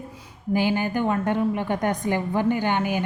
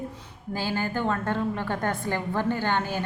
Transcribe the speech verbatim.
నేనైతే వంట రూమ్లోకి అయితే అసలు ఎవరిని రానియను.